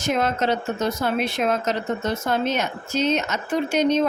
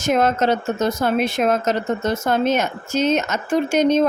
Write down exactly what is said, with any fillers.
सेवा करत होतो, स्वामी सेवा करत होतो. स्वामीची आतुरतेने